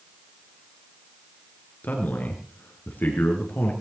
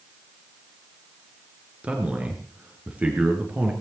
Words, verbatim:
Suddenly, the figure of the pony